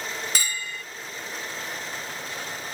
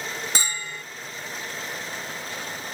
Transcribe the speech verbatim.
(no speech)